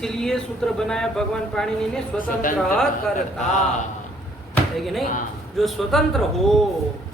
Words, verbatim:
इसलिए सूत्र बनाया भगवान पाणिनि ने स्वतंत्र करता है कि नहीं? जो स्वतंत्र हो